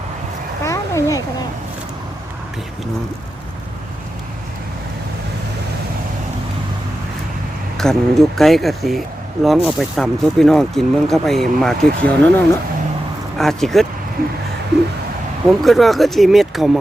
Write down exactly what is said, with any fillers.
ป้าหน่อยใหญ่ขนาดพี่พี่น้องขันยุกไก่กะสิร้องเอาไปตำทุกพี่น้องกินเมืองเข้าไปหมากเขียวๆน้องๆเนาะอาจจะเกิดผมคิดว่าก็สีเม็ดเขา